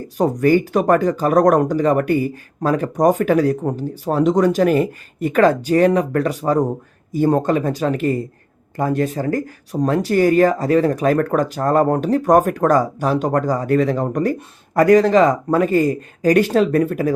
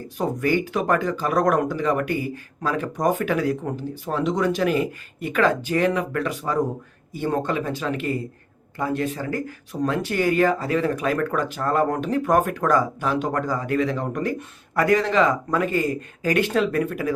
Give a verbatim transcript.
So వెయిట్తో పాటుగా colour కూడా ఉంటుంది కాబట్టి మనకి ప్రాఫిట్ అనేది ఎక్కువ ఉంటుంది. సో అందు గురించనే ఇక్కడ జేఎన్ఎఫ్ బిల్డర్స్ వారు ఈ మొక్కలు పెంచడానికి ప్లాన్ చేశారండి. సో మంచి ఏరియా, అదేవిధంగా క్లైమేట్ కూడా చాలా బాగుంటుంది, ప్రాఫిట్ కూడా దాంతోపాటుగా అదేవిధంగా ఉంటుంది. అదేవిధంగా మనకి అడిషనల్ బెనిఫిట్ అనేది